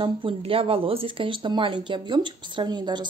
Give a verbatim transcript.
Шампунь для волос. Здесь, конечно, маленький объемчик по сравнению даже с